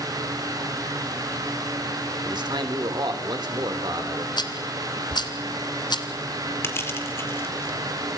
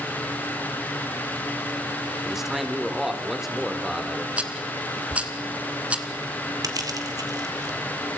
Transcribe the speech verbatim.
This time we were off once more, Father.